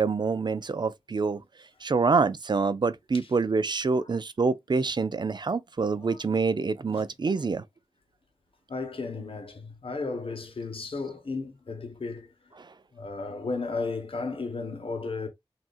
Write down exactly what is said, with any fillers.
moments of pure charades, uh, but people were so, so patient and helpful, which made it much easier. I can imagine. I always feel so inadequate uh, when I can't even order